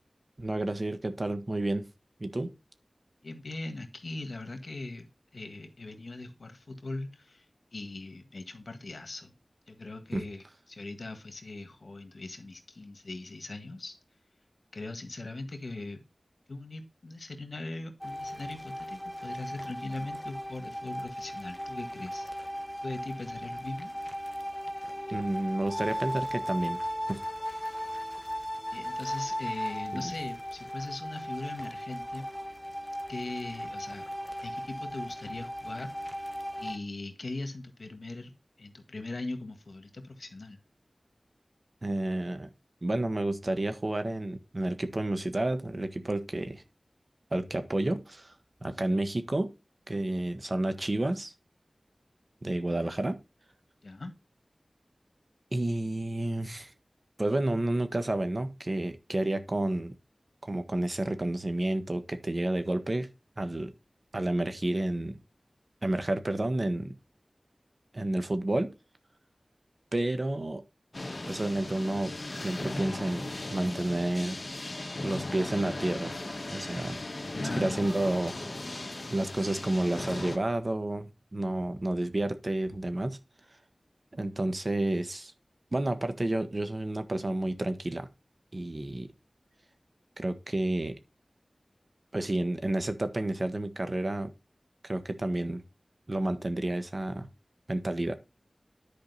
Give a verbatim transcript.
No, gracias, ¿qué tal? Muy bien. ¿Y tú? Bien, bien, aquí la verdad que eh, he venido de jugar fútbol y me he hecho un partidazo. Yo creo Mm. que si ahorita fuese joven, tuviese mis quince, dieciséis años, creo sinceramente que, que un, hi- un escenario, un escenario hipotético podría ser tranquilamente un jugador de fútbol profesional. ¿Tú qué crees? ¿Tú de ti pensarías lo mismo? Mm, Me gustaría pensar que también. Eh, Entonces, eh, no sé, si fueses una figura emergente, ¿qué, o sea, ¿en qué equipo te gustaría jugar? ¿Y qué harías en tu primer, en tu primer año como futbolista profesional? Eh, bueno, me gustaría jugar en, en el equipo de mi ciudad, el equipo al que, al que apoyo, acá en México, que son las Chivas de Guadalajara. ¿Ya? Y pues bueno, uno nunca sabe, ¿no? ¿Qué, qué haría con, como con ese reconocimiento que te llega de golpe al, al emergir en, emerger, perdón, en, en el fútbol? Pero pues obviamente uno siempre piensa en mantener los pies en la tierra, o sea, seguir Claro, haciendo las cosas como las has llevado, no, no desviarte, demás. Entonces, bueno, aparte yo, yo soy una persona muy tranquila y creo que, pues sí, en, en esa etapa inicial de mi carrera, creo que también lo mantendría esa mentalidad.